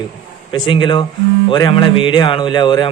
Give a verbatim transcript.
പക്ഷെങ്കിലോ ഓരോ നമ്മളെ വീഡിയോ കാണൂല, ഓരോ